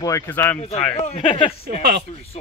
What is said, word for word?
boy, because I'm tired. Like, oh,